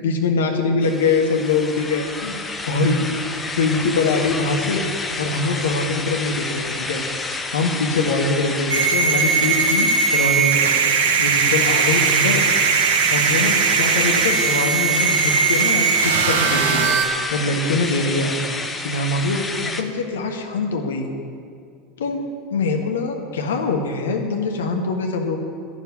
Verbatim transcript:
बीच में नाचने भी लग गए सब लोग और स्टेज की पर आगे नाचे और हमें हम पीछे वाले हमारी सीट की आगे सबसे क्लास शांत हो गई। तो मेरे को लगा क्या हो गया है, एकदम से शांत हो गए सब लोग।